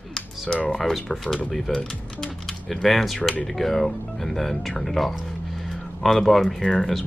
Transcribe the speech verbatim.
So I always prefer to leave it advanced, ready to go, and then turn it off. On the bottom here as